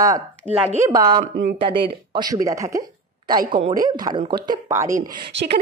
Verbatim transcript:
লাগে বা তাদের অসুবিধা থাকে তাই কোমরে ধারণ করতে পারেন। সেখানে